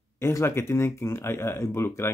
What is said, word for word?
es la que tienen que involucrar